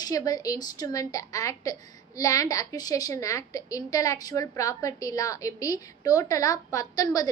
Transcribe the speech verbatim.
Negotiable Instrument Act, Land Acquisition Act, Intellectual Property Law, இப்படி டோட்டலாக பத்தொன்பது